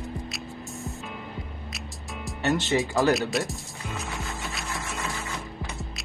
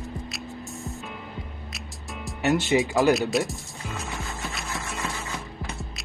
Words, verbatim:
and shake a little bit.